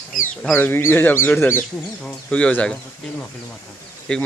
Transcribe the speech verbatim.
આપણો વિડીયો જ અપલોડ થતો. શું કેવું સાગર?